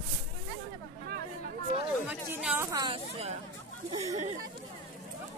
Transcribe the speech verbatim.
我们尽量还是。